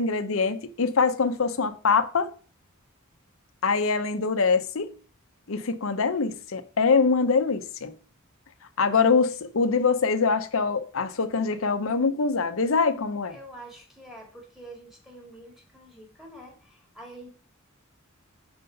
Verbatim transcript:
ingrediente e faz como se fosse uma papa. Aí ela endurece e fica uma delícia. É uma delícia. Agora, o, o de vocês, eu acho que é o, a sua canjica é o meu mucunzá. Diz aí como é. Eu acho que é, porque a gente tem o milho de canjica, né? Aí